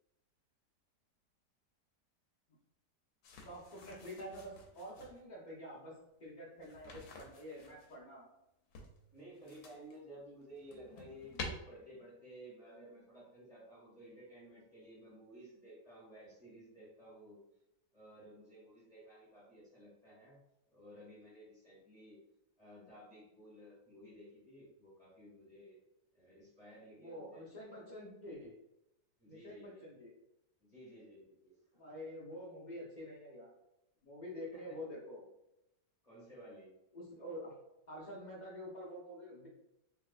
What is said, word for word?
तो आपको और तक नहीं करते क्या? बस क्रिकेट खेलना है, ये मैच पढ़ना? नहीं, फ्री टाइम में जब मुझे ये लगता है पढ़ते पढ़ते अगर मैं थोड़ा थक जाता हूँ तो एंटरटेनमेंट के लिए मैं मूवीज देखता हूँ, वेब सीरीज देखता हूँ। और मुझे मूवीज देखना भी काफी अच्छा लगता है। और अभी मैंने recently the big bull movie देखी थी, वो काफी मुझे इंस्पायर वो किया मुझे। अभिषेक बच्चन की थी। जी अभिषेक जी जी बच्चन की। जी जी जी जी जी। भाई वो मूवी अच्छी नहीं है यार। मूवी देखनी है वो देखो। कौन से वाली? उस और हर्षद मेहता के ऊपर वो मूवी